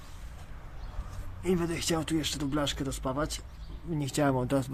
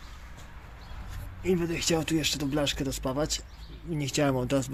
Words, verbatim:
I będę chciał tu jeszcze tą blaszkę dospawać. Nie chciałem od razu